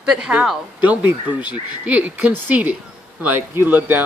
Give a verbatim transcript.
But how? Don't be bougie. You conceited. Like, you look down.